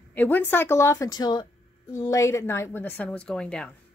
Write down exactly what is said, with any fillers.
It wouldn't cycle off until late at night when the sun was going down.